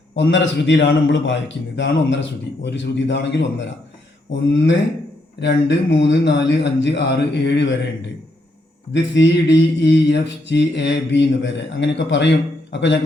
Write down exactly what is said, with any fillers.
ഒന്നര ശ്രുതിയിലാണ് നമ്മൾ വായിക്കുന്നത്. ഇതാണ് ഒന്നര ശ്രുതി. ഒരു ശ്രുതി ഇതാണെങ്കിൽ ഒന്നര. ഒന്ന് രണ്ട് മൂന്ന് നാല് അഞ്ച് ആറ് ഏഴ് വരെ ഉണ്ട്. ഇത് C D E F G A B എന്ന് വരെ അങ്ങനെയൊക്കെ പറയും. അപ്പോൾ ഞാൻ